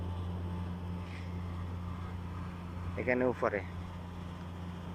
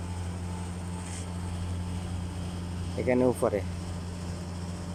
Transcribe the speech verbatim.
এখানে উপরে